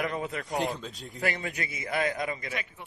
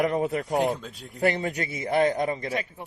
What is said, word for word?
I don't know what they're called. Thingamajiggy. Thingamajiggy. I, I don't get Technical